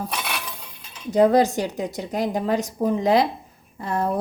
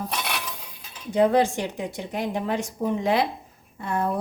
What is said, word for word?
ஜவ்வரிசி எடுத்து வச்சுருக்கேன். இந்த மாதிரி ஸ்பூனில்